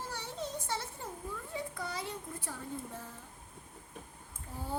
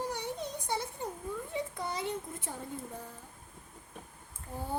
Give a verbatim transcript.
എനിക്ക് ഈ സ്ഥലത്തിന് ഒരു കാര്യം കുറിച്ച് അറിഞ്ഞൂടാ.